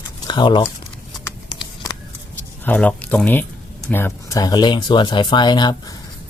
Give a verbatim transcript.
เข้าล็อกเข้าล็อกตรงนี้นะครับสายคันเร่งส่วนสายไฟนะครับ